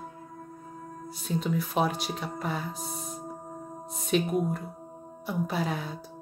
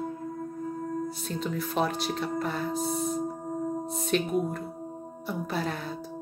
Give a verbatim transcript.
Sinto-me forte e capaz, seguro, amparado.